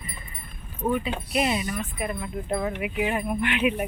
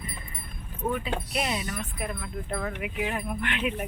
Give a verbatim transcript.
ಊಟಕ್ಕೆ ನಮಸ್ಕಾರ ಮಾಡಿ ಊಟ ಮಾಡಬೇಕು ಹೇಳಂಗೆ ಮಾಡಿಲ್ಲ